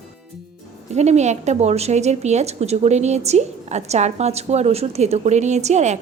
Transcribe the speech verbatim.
এখানে আমি একটা বড় সাইজের পেঁয়াজ কুচো করে নিয়েছি, আর চার পাঁচ কোয়া রসুন থেতো করে নিয়েছি, আর এক